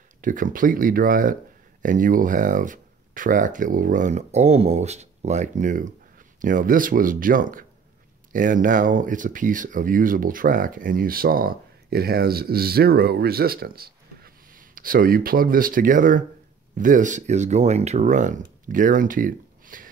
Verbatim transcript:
to completely dry it, and you will have track that will run almost like new. You know, this was junk, and now it's a piece of usable track, and you saw it has zero resistance. So you plug this together, this is going to run, guaranteed.